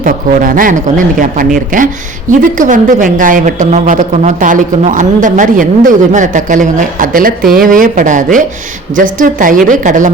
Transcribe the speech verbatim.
பக்கோடா தான் எனக்கு வந்து இன்றைக்கி நான் பண்ணியிருக்கேன். இதுக்கு வந்து வெங்காயம் வெட்டணும், வதக்கணும், தாளிக்கணும், அந்த மாதிரி எந்த இதுவுமே அந்த தக்காளி வெங்காயம் அதெல்லாம் தேவையே படாது. ஜஸ்ட்டு தயிர், கடலை